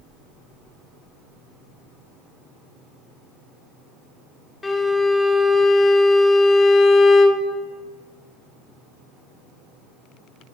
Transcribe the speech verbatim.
(no speech)